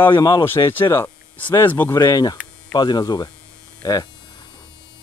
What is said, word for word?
Stavio malo šećera, sve zbog vrenja. Pazi na zube. E.